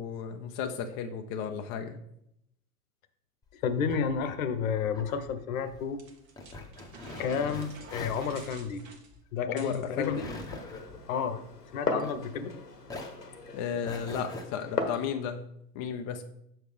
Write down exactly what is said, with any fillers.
ومسلسل حلو كده ولا حاجة. صدقني انا اخر آه، مسلسل سمعته كان آه، عمر افندي. ده كان عمر تقريبا. أفندي. اه سمعت عنه قبل كده. آه لا لا، ده بتاع مين ده؟ مين اللي بيمثل؟